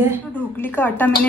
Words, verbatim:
ढोकली का आटा मैंने